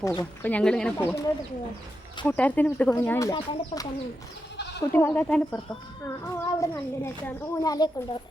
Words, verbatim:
പോകും. അപ്പോൾ ഞങ്ങളിങ്ങനെ പോകും. കൂട്ടുകാരത്തിന് വിട്ട് പോകും. ഞാനില്ല. കുട്ടിമാർക്കാൻ്റെ പുറത്തോ